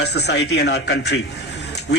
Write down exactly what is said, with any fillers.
Our society and our country.